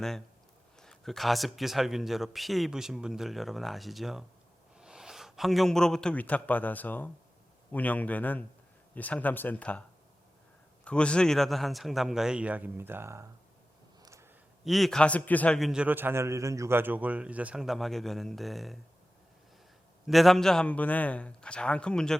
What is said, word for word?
네. 그 가습기 살균제로 피해 입으신 분들 여러분 아시죠? 환경부로부터 위탁받아서 운영되는 이 상담센터, 그곳에서 일하던 한 상담가의 이야기입니다. 이 가습기 살균제로 자녀를 잃은 유가족을 이제 상담하게 되는데 내담자 한 분의 가장 큰 문제가